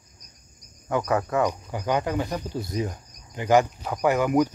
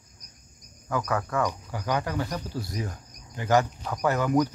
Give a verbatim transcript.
Olha o cacau. O cacau já está começando a produzir, ó. Pegado, rapaz, vai muito.